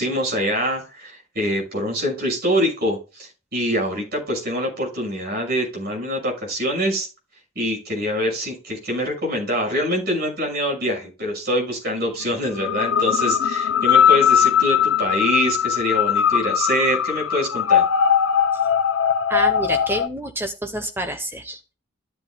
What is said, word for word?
Fuimos allá eh, por un centro histórico y ahorita pues tengo la oportunidad de tomarme unas vacaciones y quería ver si, qué, qué me recomendaba. Realmente no he planeado el viaje, pero estoy buscando opciones, ¿verdad? Entonces, ¿qué me puedes decir tú de tu país? ¿Qué sería bonito ir a hacer? ¿Qué me puedes contar? Ah, mira que hay muchas cosas para hacer.